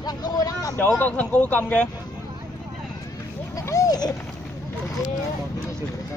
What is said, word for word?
Thằng cua đang cầm. Chỗ con thằng cua cầm kìa.